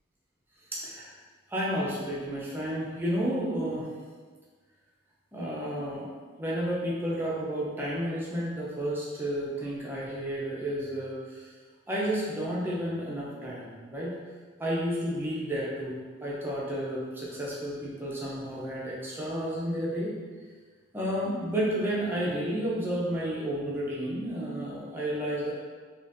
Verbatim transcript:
I'm also very much fine. You know, uh, uh, whenever people talk about time management, the first uh, thing I hear is uh, I just don't even enough time, right? I used to believe that too. I thought uh, successful people somehow had extra hours in their day. Um, but when I really observed my own routine, uh, I realized